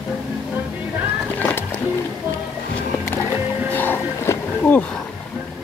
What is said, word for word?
Uf.